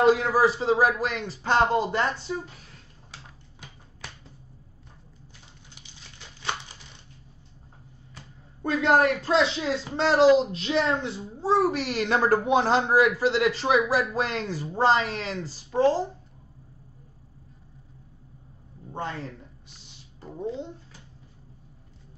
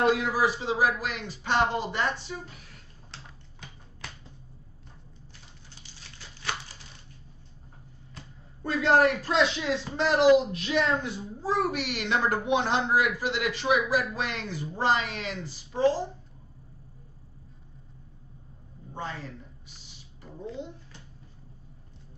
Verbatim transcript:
Universe for the Red Wings, Pavel Datsyuk. We've got a Precious Metal Gems Ruby, number to one hundred for the Detroit Red Wings, Ryan Sproul. Ryan Sproul.